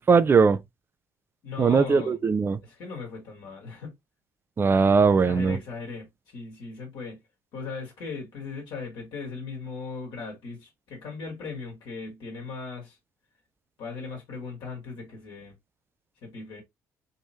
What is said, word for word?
Falló. O no sí No, no. es que no me fue tan mal. Ah, Exageré, bueno. exageré. Sí, sí se puede. Pues sabes que pues ese ChatGPT es el mismo gratis. Que cambia el premium, que tiene más, puede hacerle más preguntas antes de que se, se pife.